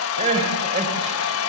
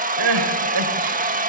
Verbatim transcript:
(no speech)